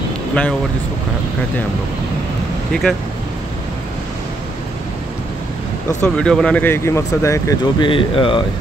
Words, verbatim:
Flyover जिसको कहते हैं हम लोग। ठीक है दोस्तों, वीडियो बनाने का एक ही मकसद है कि जो भी